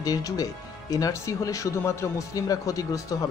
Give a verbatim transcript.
দেশ জুড়ে এনআরসি হলে শুধুমাত্র মুসলিমরা ক্ষতিগ্রস্ত হবে।